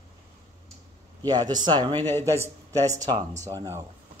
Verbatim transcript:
Yeah, the same. I mean, there's there's tons, I know.